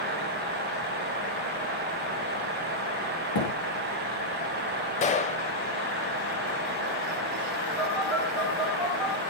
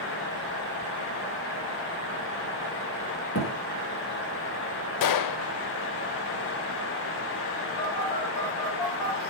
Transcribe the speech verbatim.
(no speech)